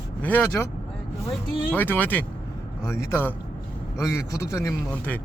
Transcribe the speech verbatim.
해야죠. 화이팅 화이팅 화이팅. 어, 이따 여기 구독자님한테